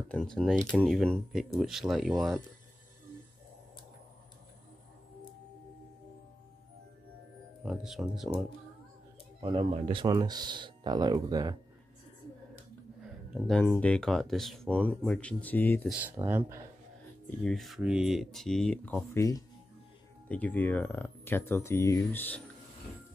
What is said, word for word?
buttons, and then you can even pick which light you want. Oh, this one doesn't work. Oh, never mind. This one is that light over there. And then they got this phone emergency, this lamp. They give you free tea and coffee. They give you a kettle to use.